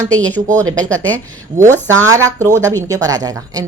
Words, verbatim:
मानते हैं, यीशु को रिबेल करते हैं, वो सारा क्रोध अब इनके ऊपर आ जाएगा।